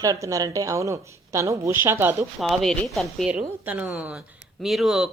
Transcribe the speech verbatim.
మాట్లాడుతున్నారంటే అవును, తను ఉషా కాదు కావేరి తన పేరు. తను మీరు